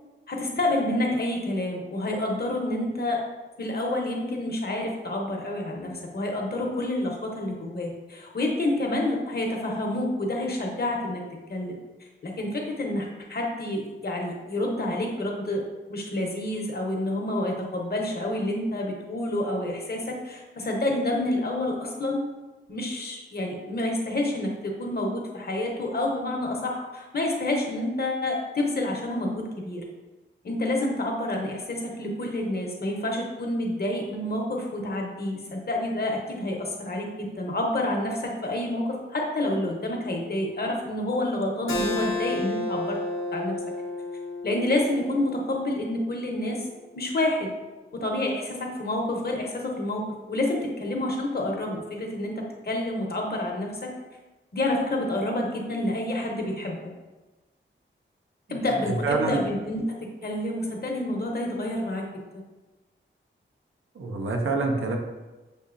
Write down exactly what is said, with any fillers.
هتستقبل منك أي كلام، وهيقدّروا إن أنت في الأول يمكن مش عارف تعبّر أوي عن نَفْسك، وهيقدّروا كل اللخبطة اللي جواك، ويمكن كمان هيتفهّموك وده هيشجّعك إنك تتكلّم، لكن فكرة إن حد ي يعني يرُد عليك برَد مش لذيذ أو إن هو ما يتقبّلش أوي اللي أنت بتقوله أو إحساسك، فصدّقني ده من الأول أصلًا مش يعني ما يستاهلش إنك تكون موجود في حياته أو بمعنى أصح ما يستاهلش إن أنت تبذل عشانه مجهود كبير. أنت لازم تعبّر عن إحساسك لكل الناس، ما ينفعش تكون متضايق من موقف وتعدّيه، صدّقني ده أكيد هيأثّر عليك جدًا، عبّر عن نَفْسك في أي موقف حتى لو اللي قدّامك هيتضايق، اعرف إن هو اللي غلطان إن هو اتضايق إن أنت عبّرت عن نَفْسك، لإن لازم يكون متقبّل إن كل الناس مش واحد، وطبيعي إحساسك في موقف غير إحساسه في الموقف، ولازم تتكلّموا عشان تقرّبوا، فكرة إن أنت بتتكلّم وتعبّر عن نَفْسك دي على فكرة بتقرّبك جدًا لأي حد بيحبك. ابدأ بال ابدأ فعلًا بإن أنت تتكلم، وصدّقني الموضوع ده هيتغيّر معاك جدًا. والله فعلًا كلام